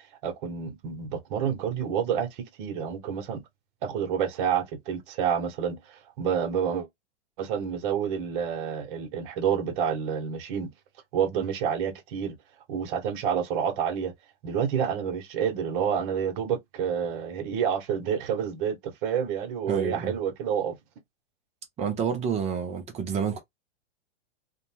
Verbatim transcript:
أكون باتمرّن كارديو وأفضل قاعد فيه كتير، يعني ممكن مثلًا آخُد الربع ساعة، في التِلت ساعة مثلًا، ب بابقى مثلًا مزوّد ال الانحدار بتاع ال الmachine وأفضل ماشي عليها كتير، وساعات أمشي على سرعات عالية. دلوقتي لأ، أنا ما بقيتش قادر، اللي هو أنا يا دوبك إيه عشر دقايق، خمس دقايق أنت فاهم يعني، وهي أيوه. حلوة كده وأقف. ما هو أنت برضه أنت كنت زمان